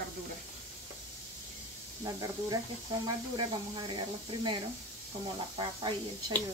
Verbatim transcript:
verduras. Las verduras que son más duras vamos a agregarlas primero, como la papa y el chayote.